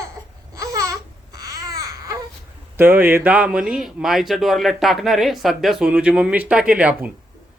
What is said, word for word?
तर हे दहा मनी मायच्या डोरल्यात टाकणार आहे. सध्या सोनूची मम्मीच टाकेले आपण.